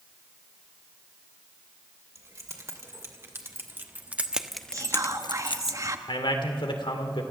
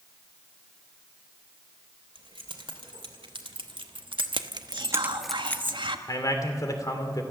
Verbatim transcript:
Are you acting for the common good?